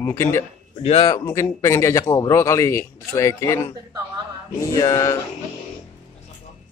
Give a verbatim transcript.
Mungkin dia dia mungkin pengen diajak ngobrol kali, dicuekin. Iya.